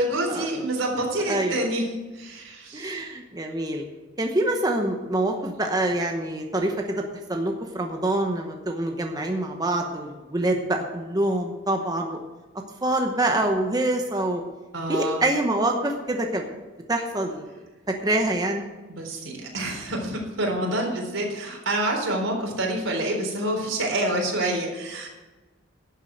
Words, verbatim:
جوزي مضبطين أيوه. التاني. جميل. كان في مثلًا مواقف بقى يعني طريفة كده بتحصل لكم في رمضان لمّا بتبقوا متجمّعين مع بعض والولاد بقى كلّهم طبعًا أطفال بقى وهيصة و في أي آه. مواقف كده كانت بتحصل فاكراها يعني؟ بُصّي في رمضان بالذات أنا ما أعرفش هو موقف طريف والّا إيه، بس هو فيه شقاوة شوية.